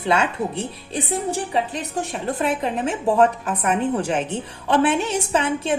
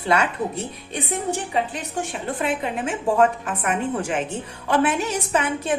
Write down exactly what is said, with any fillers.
Flat होगी, इससे मुझे कटलेट्स को शैलो फ्राई करने में बहुत आसानी हो जाएगी। और मैंने इस पैन के